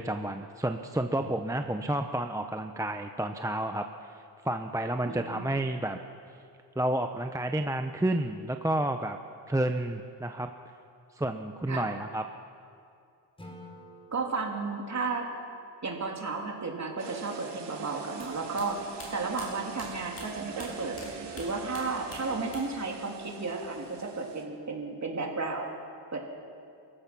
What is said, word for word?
ประจำวันส่วนส่วนตัวผมนะผมชอบตอนออกกำลังกายตอนเช้าครับฟังไปแล้วมันจะทำให้แบบเราออกกำลังกายได้นานขึ้นแล้วก็แบบเพลินนะครับส่วนคุณหน่อยนะครับก็ฟังถ้าอย่างตอนเช้าค่ะตื่นมาก็จะชอบเปิดเพลงเบาๆกับเนาะแล้วก็แต่ระหว่างวันที่ทำงานก็จะไม่ได้เปิดหรือว่าถ้าถ้าเราไม่ต้องใช้ความคิดเยอะค่ะก็จะเปิดเป็นเป็นเป็นแบ็คกราวด์เปิด